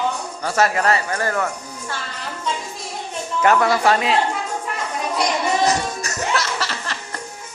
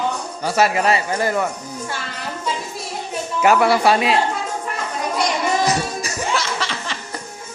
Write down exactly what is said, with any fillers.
น้องสั้นก็ได้ไปเลยลูกสามกับที่สี่ให้เลยกลับมาทางฝั่งนี้